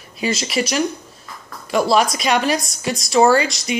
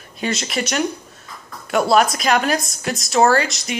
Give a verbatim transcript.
Here's your kitchen. Got lots of cabinets, good storage. These